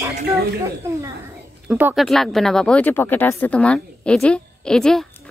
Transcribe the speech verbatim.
pocket লাগবে না বাবা, ওই যে পকেট আসছে তোমার, এই যে এই যে